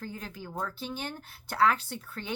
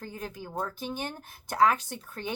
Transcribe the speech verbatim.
for you to be working in to actually create